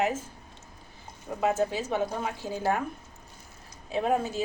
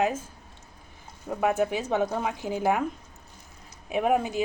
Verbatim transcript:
ভাজা পেঁয়াজ ভালো করে মাখিয়ে নিলাম। এবার আমি দিয়ে